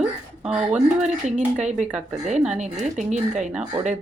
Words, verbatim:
ಒಂದೂವರೆ ತೆಂಗಿನಕಾಯಿ ಬೇಕಾಗ್ತದೆ. ನಾನಿಲ್ಲಿ ತೆಂಗಿನಕಾಯಿನ ಒಡೆದು